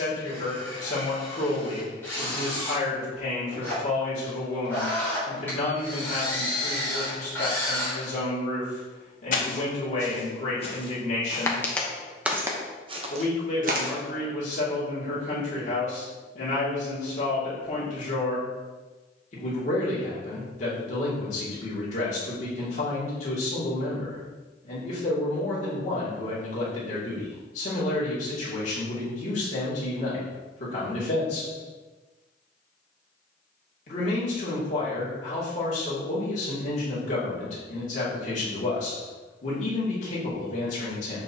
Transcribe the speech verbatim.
said to her somewhat cruelly that he was tired of paying for the follies of a woman who could not even have him treated with respect under his own roof, and he went away in great indignation. A week later, Marguerite was settled in her country house, and I was installed at Pointe du Jour. It would rarely happen that the delinquency to be redressed would be confined to a single member, and if there were more than one who had neglected their duty, similarity of situation would induce them to unite for common defense. It remains to inquire how far so odious an engine of government, in its application to us, would even be capable of answering its end.